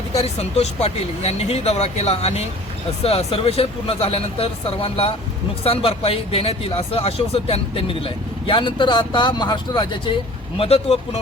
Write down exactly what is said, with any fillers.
अधिकारी संतोष पाटील यांनीही दौरा केला आणि स सर्वेक्षण पूर्ण झाल्यानंतर सर्वांना नुकसान भरपाई देण्यात येईल असं आश्वासन त्यांनी दिलं आहे। यानंतर आता महाराष्ट्र राज्याचे मदत व पुनर्वसन